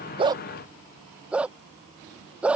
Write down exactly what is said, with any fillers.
(no speech)